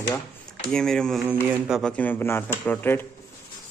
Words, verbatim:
ये मेरे मम्मी और पापा की मैं बनाता पोर्ट्रेट।